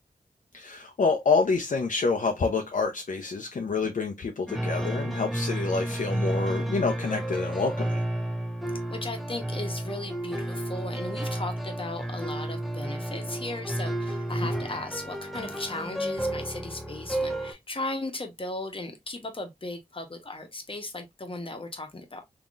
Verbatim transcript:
Well, all these things show how public art spaces can really bring people together and help city life feel more, you know, connected and welcoming. which I think is really beautiful. And we've talked about a lot of benefits here. So I have to ask, what kind of challenges might cities face when trying to build and keep up a big public art space like the one that we're talking about?